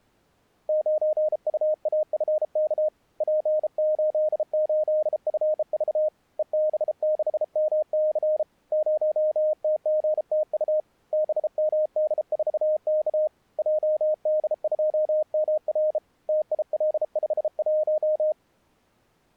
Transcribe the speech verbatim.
(no speech)